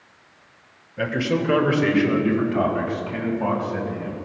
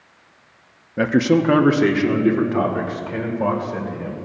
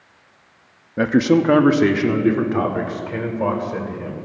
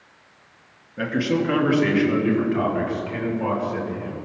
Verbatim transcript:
After some conversation on different topics, Ken and Fox said to him,